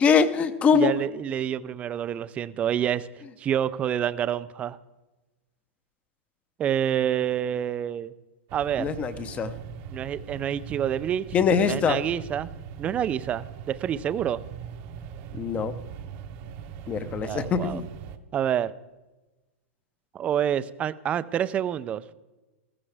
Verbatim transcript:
¿Qué? ¿Cómo? Ya le, le dio primero, Dory, lo siento. Ella es Kyoko de Danganronpa. Eh, a ver. No es Nagisa. No es, no es Ichigo de Bleach. ¿Quién es no esta? No es Nagisa. No es Nagisa. De Free, ¿seguro? No. Miércoles. Ah, wow. A ver. O es... Ah, ah, tres segundos.